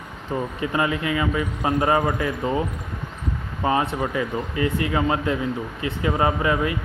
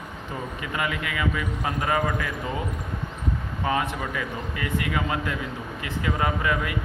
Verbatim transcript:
तो कितना लिखेंगे हम भाई, पंद्रह बटे दो, पाँच बटे दो। ए सी का मध्य बिंदु किसके बराबर है भाई,